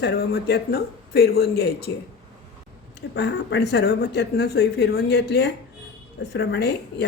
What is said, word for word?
सर्वमत्यातनं फिरवून घ्यायची आहे. पहा, आपण सर्वमत्यातनं सुई फिरवून घेतली आहे. त्याचप्रमाणे या